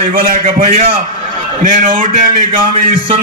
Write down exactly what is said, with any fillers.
ఇవ్వలేకపోయా. నేను ఒకటే మీకు హామీ ఇస్తున్నా,